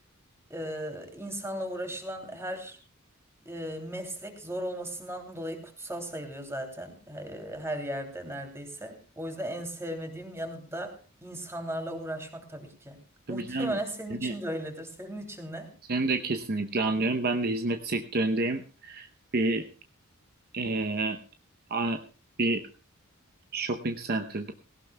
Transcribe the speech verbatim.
Ee, insanla uğraşılan her e, meslek zor olmasından dolayı kutsal sayılıyor zaten e, her yerde neredeyse. O yüzden en sevmediğim yanı da insanlarla uğraşmak tabii ki. Tabii canım. Muhtemelen senin için de Seni, öyledir. Senin için ne? seni de kesinlikle anlıyorum. Ben de hizmet sektöründeyim. Bir e, a- bir shopping center